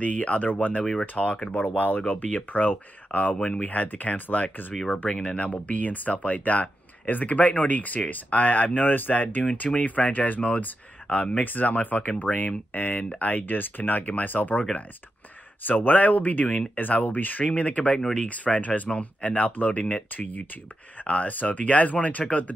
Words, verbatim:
the other one that we were talking about a while ago, Be a Pro, uh, when we had to cancel that because we were bringing in M L B and stuff like that, is the Quebec Nordique series. I, I've noticed that doing too many franchise modes uh, mixes up my fucking brain, and I just cannot get myself organized. So what I will be doing is I will be streaming the Quebec Nordiques franchise mode and uploading it to YouTube. Uh, so if you guys want to check out the